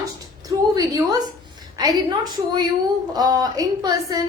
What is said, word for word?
through videos. I did not show you uh, in person